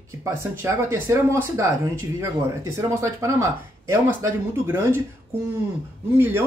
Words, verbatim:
que Santiago é a terceira maior cidade onde a gente vive agora, é a terceira maior cidade de Panamá. É uma cidade muito grande, com um milhão